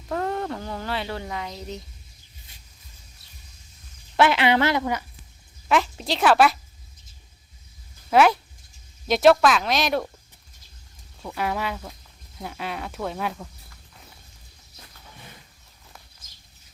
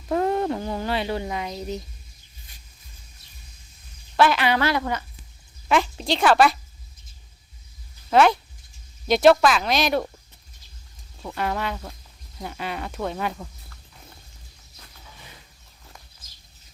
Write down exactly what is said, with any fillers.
เออมะม่วงน้อยรุ่นลายดิไปอามาแล้วพุ่นอ่ะไปไปกินข้าวไปเฮ้ยอย่าจกปากแม่ดูผูอามาแล้วพุ่นน่ะอาเอาถ้วยมาแล้วพุ่น